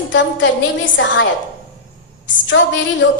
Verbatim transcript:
कम करने में सहायक। स्ट्रॉबेरी लो